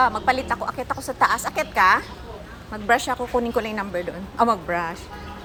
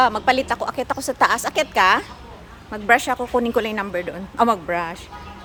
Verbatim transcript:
Magpalit ako. Akit ako sa taas. Akit ka? Mag-brush ako. Kunin ko lang yung number doon. Oh, mag-brush.